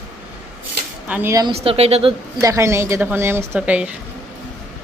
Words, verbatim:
আর নিরামিষ তরকারিটা তো দেখাই নাই, যে দেখো নিরামিষ তরকারির